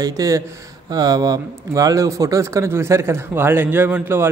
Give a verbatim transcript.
అయితే వాళ్ళు ఫొటోస్ కానీ చూశారు కదా, వాళ్ళ ఎంజాయ్మెంట్లో వాళ్ళు